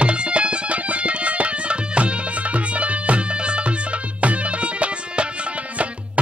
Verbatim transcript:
(no speech)